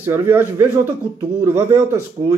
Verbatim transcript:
A senhora viaja, veja outra cultura, vai ver outras coisas.